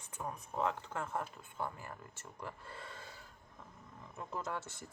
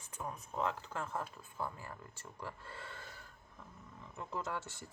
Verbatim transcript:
სწორს ხო აქ თქვენ ხართ თუ სხვა მე არ ვიცი უკვე როგორ არის